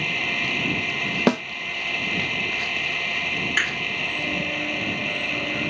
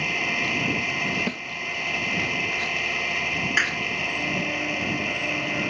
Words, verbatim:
(no speech)